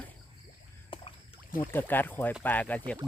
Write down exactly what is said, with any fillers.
หมดกับการข่อยปลากระเจียก